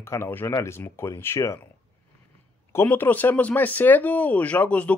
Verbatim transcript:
canal Jornalismo Corintiano. Como trouxemos mais cedo, os jogos do